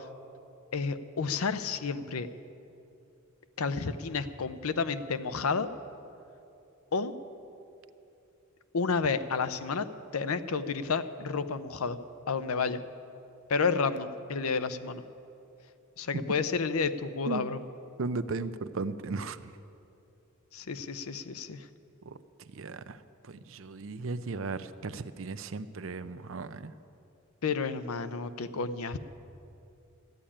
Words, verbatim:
eh, usar siempre calcetines completamente mojados o una vez a la semana tener que utilizar ropa mojada a donde vayas. Pero es random el día de la semana. O sea que puede ser el día de tu boda, bro. Es un detalle importante, ¿no? Sí, sí, sí, sí, sí. Hostia, pues yo diría llevar calcetines siempre mojados, ¿eh? Pero hermano, qué coñazo.